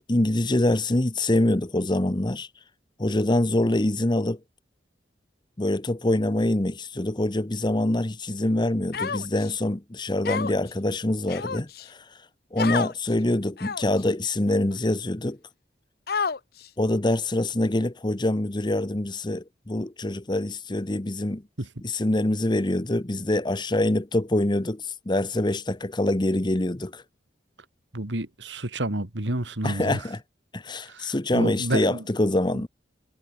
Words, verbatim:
İngilizce dersini hiç sevmiyorduk o zamanlar. Hocadan zorla izin alıp böyle top oynamaya inmek istiyorduk. Hoca bir zamanlar hiç izin vermiyordu. Bizde en Ouch! son dışarıdan bir Ouch! arkadaşımız vardı. Ouch! Ona Ouch! söylüyorduk, kağıda Ouch! isimlerimizi yazıyorduk. Ouch! O da ders sırasında gelip hocam, müdür yardımcısı bu çocuklar istiyor diye bizim isimlerimizi veriyordu. Biz de aşağı inip top oynuyorduk. Derse beş dakika kala geri geliyorduk. Bu bir suç ama biliyor musun Hamza? Suç ama Bu işte ben yaptık o zaman.